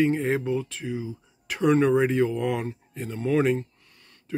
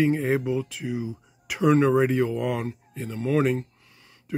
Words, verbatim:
being able to turn the radio on in the morning